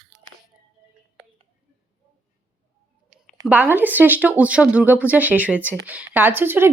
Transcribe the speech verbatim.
বাঙালির শ্রেষ্ঠ উৎসব দুর্গাপূজা শেষ হয়েছে। রাজ্য জুড়ে